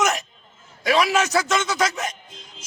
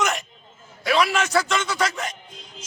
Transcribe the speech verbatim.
এই অন্যায় জড়িত থাকবে।